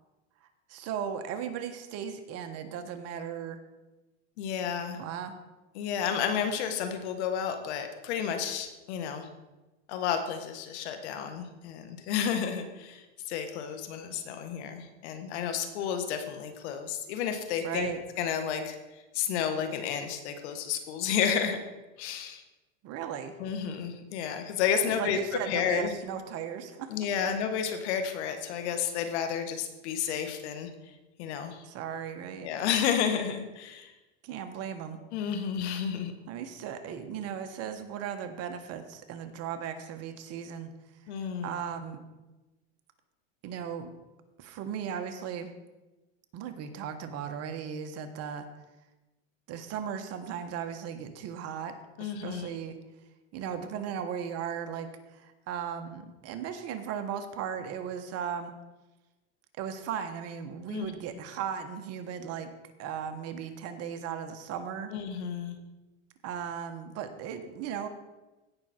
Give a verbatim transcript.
So everybody stays in, it doesn't matter Yeah. Wow. Yeah, I'm I'm I'm sure some people go out, but pretty much, you know, a lot of places just shut down and stay closed when it's snowing here, and I know school is definitely closed. Even if they think it's Right. gonna, like, snow, like, an inch, they close the schools here. Really? Mhm, yeah, 'cause I guess It's like you nobody's said, nobody prepared. has snow tires. Yeah, nobody's prepared for it, so I guess they'd rather just be safe than, you know Sorry, right? Yeah. Can't blame 'em. Mhm. Let me say you know, it says, "What are the benefits and the drawbacks of each season?" Mm. Um you know, for me, obviously, like we talked about already, is that the the summers sometimes obviously get too hot, Mhm. especially, you know, depending on where you are, like, um, in Michigan, for the most part, it was, um it was fine. I mean, we would get Mhm. hot and humid, like, uh, maybe ten days out of the summer. Mhm. Um, but it you know